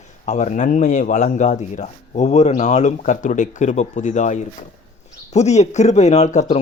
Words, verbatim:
அவர் நன்மையை வழங்காது இரார். ஒவ்வொரு நாளும் கர்த்தருடைய கிருபை புதிதாக இருக்கிறது. புதிய கிருபையினால் கர்த்தர்